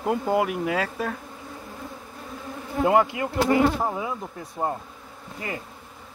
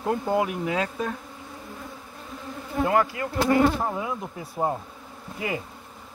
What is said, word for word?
com pólen e néctar. Então aqui é o que eu venho falando, pessoal, que